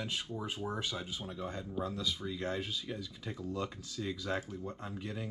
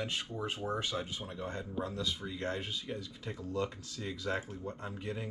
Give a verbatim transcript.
bench scores were, so I just want to go ahead and run this for you guys, just so you guys can take a look and see exactly what I'm getting.